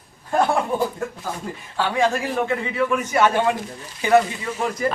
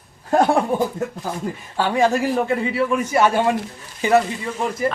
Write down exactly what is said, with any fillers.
আমি এতদিন লোকের ভিডিও করেছি, আজ আমার এরা ভিডিও করছে।